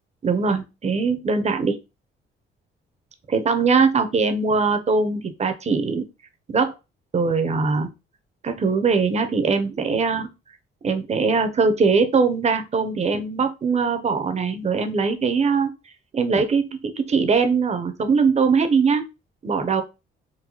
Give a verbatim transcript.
Đúng rồi, thế đơn giản đi. Thế xong nhá, sau khi em mua tôm, thịt ba chỉ gấc rồi ờ, các thứ về nhá, thì em sẽ em sẽ ờ, sơ chế tôm ra. Tôm thì em bóc ờ, vỏ này, rồi em lấy cái ờ, em lấy cái cái, cái, cái chỉ đen ở sống lưng tôm hết đi nhá, bỏ độc.